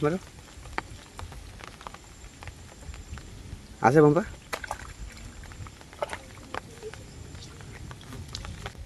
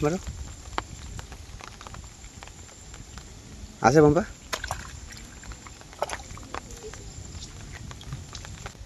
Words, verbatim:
মারো আছে বাম্পা